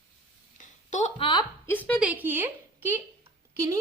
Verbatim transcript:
तो आप इसमें देखिए कि किन्हीं